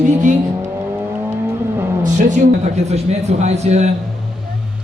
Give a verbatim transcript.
Wiking. Trzeci takie coś mieć, słuchajcie.